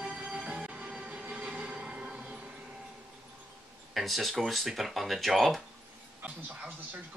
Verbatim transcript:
And Cisco was sleeping on the job. So how's the surgical